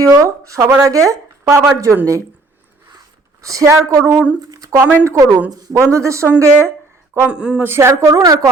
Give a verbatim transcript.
সবার আগে পাওয়ার জন্যে শেয়ার করুন, কমেন্ট করুন, বন্ধুদের সঙ্গে শেয়ার করুন আর